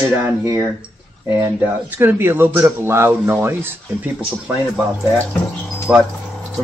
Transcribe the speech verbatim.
it on here, and uh, it's going to be a little bit of a loud noise, and people complain about that, but